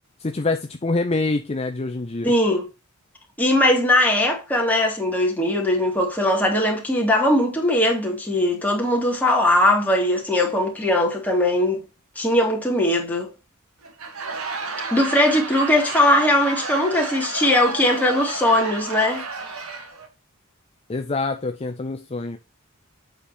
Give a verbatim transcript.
se tivesse tipo um remake, né, de hoje em dia. Sim. E, mas na época, né, assim, dois mil, dois mil e pouco foi lançado, eu lembro que dava muito medo, que todo mundo falava, e assim, eu como criança também tinha muito medo. Do Freddy Krueger, te falar realmente que eu nunca assisti, é o que entra nos sonhos, né? Exato, é o que entra no sonho.